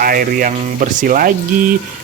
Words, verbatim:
air yang bersih lagi,